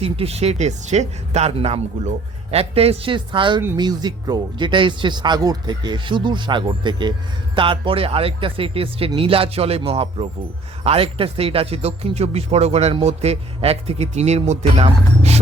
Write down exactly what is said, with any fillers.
তিনটে সেট এসছে তার নামগুলো। একটা এসছে সায়ন মিউজিক প্রো, যেটা এসছে সাগর থেকে, সুদূর সাগর থেকে। তারপরে আরেকটা সেট এসছে নীলাচলে মহাপ্রভু। আরেকটা সেট আছে দক্ষিণ চব্বিশ পরগনার মধ্যে, এক থেকে তিনের মধ্যে নাম